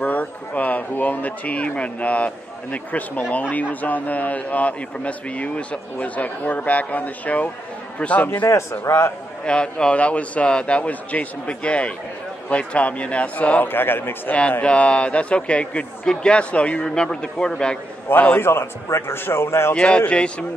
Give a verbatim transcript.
Burke, uh, who owned the team, and uh, and then Chris Maloney was on the uh, from S V U was was a quarterback on the show. For Tom some, Yanessa, right? Uh, oh, that was uh, that was Jason Begay, played Tom Yanessa. Oh, okay, I got it mixed up. And uh, that's okay. Good good guess though. You remembered the quarterback. Well, I know uh, he's on a regular show now. Yeah, too. Jason.